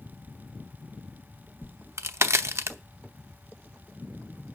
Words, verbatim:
(no speech)